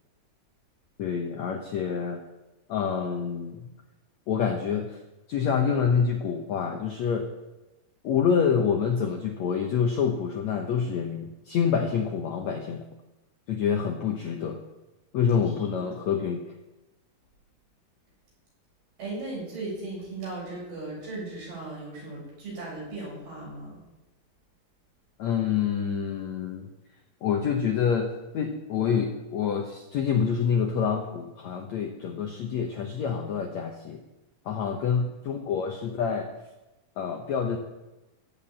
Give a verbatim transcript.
对，而且，嗯，我感觉就像应了那句古话，就是无论我们怎么去博弈，最后受苦受难都是人民，兴百姓苦，亡百姓苦，就觉得很不值得。为什么我不能和平？嗯，我就觉得为我有我最近不就是那个特朗普，好像对整个世界，全世界好像都在加息，他好像跟中国是在呃吊着